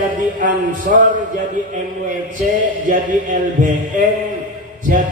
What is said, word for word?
jadi Ansor, jadi M W C, jadi L B M, jadi